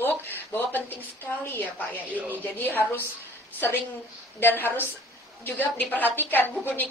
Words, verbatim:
bahwa penting sekali ya Pak ya ini. Jadi harus sering dan harus juga diperhatikan buku nikah.